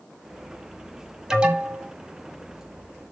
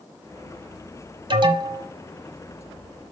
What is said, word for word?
(no speech)